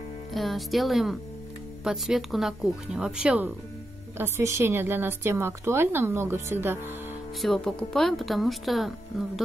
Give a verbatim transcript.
э, сделаем подсветку на кухне. Вообще освещение для нас тема актуальна, много всегда всего покупаем, потому что ну, в